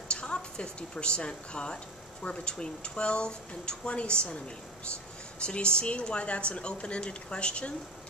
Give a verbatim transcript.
top fifty percent caught were between twelve and twenty centimeters. So do you see why that's an open-ended question?